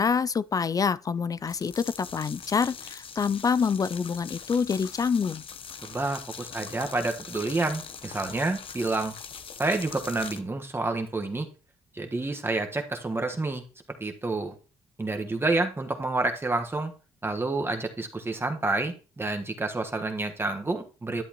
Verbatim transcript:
cara supaya komunikasi itu tetap lancar tanpa membuat hubungan itu jadi canggung? Coba fokus aja pada kepedulian. Misalnya, bilang, saya juga pernah bingung soal info ini, jadi saya cek ke sumber resmi, seperti itu. Hindari juga ya untuk mengoreksi langsung, lalu ajak diskusi santai, dan jika suasananya canggung, beri